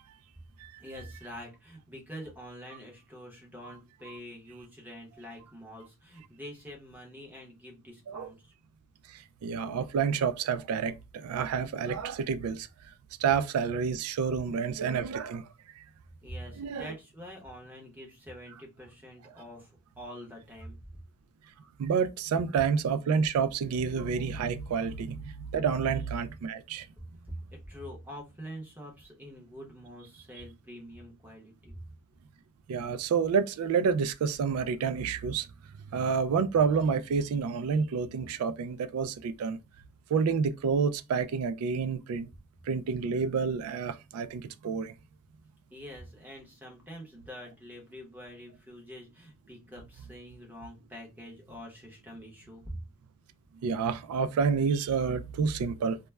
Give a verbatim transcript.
Yes, right. Because online stores don't pay huge rent like malls, they save money and give discounts. Yeah, offline shops have direct uh, have electricity bills, staff salaries, showroom rents, and everything. Yes, that's why online gives seventy percent off all the time. But sometimes offline shops give a very high quality that online can't match. A true offline shops in good malls sell premium quality. Yeah, so let's let us discuss some uh, return issues. Uh, one problem I face in online clothing shopping that was return, folding the clothes, packing again, print, printing label. Uh, I think it's boring. Yes, and sometimes the delivery boy refuses pickup saying wrong package or system issue. Yeah, offline is uh, too simple.